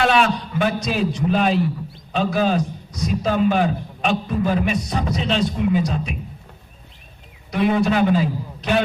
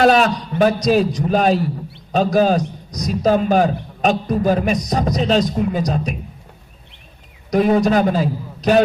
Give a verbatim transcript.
बच्चे जुलाई, अगस्त, सितंबर, अक्टूबर में सबसे ज्यादा स्कूल में जाते, तो योजना बनाई क्या